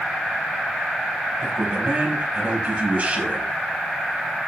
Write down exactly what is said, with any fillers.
Equipment man, I don't give you a shit.